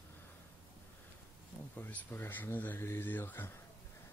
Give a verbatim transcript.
Un po' vi spogascione da gridio,